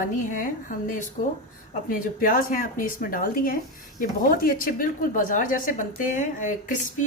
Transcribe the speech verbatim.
पानी है, हमने इसको अपने जो प्याज हैं अपने इसमें डाल दिए हैं। ये बहुत ही अच्छे बिल्कुल बाजार जैसे बनते हैं, क्रिस्पी